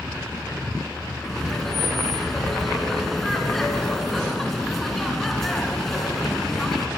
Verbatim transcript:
(no speech)